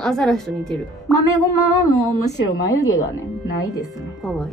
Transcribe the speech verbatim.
アザラシと似てる。豆ごまはもうむしろ眉毛がね、ないですね。かわいい。